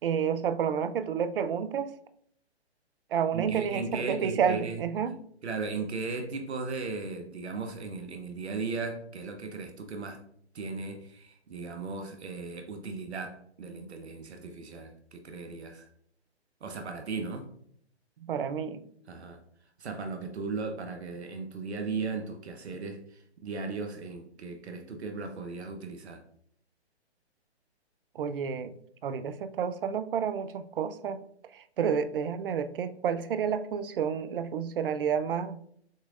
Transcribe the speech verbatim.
Eh, o sea, por lo menos que tú le preguntes a una ¿En qué, en inteligencia qué, en artificial, qué, ajá, claro, en qué tipo de, digamos, en el, en el día a día, qué es lo que crees tú que más tiene, digamos, eh, utilidad de la inteligencia artificial? ¿Qué creerías? O sea, para ti, ¿no? para mí. Ajá. O sea, para lo que tú, lo, para que en tu día a día, en tus quehaceres diarios, ¿en qué crees tú que la podías utilizar? Oye, ahorita se está usando para muchas cosas, pero de- déjame ver qué, cuál sería la función, la funcionalidad más.